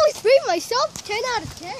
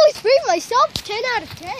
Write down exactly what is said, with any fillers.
I always rate myself ten out of ten.